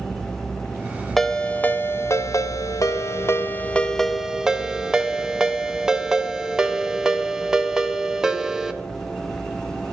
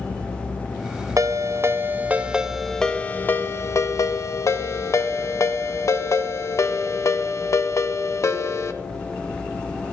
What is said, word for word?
(no speech)